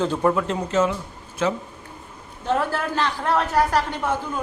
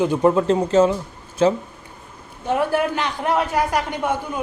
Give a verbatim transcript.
ઝુંપડપટ્ટી મૂક્યાવાનો ચમ દરરોજ દરરોજ નાખરા હોય ચા શાકની ભાવતું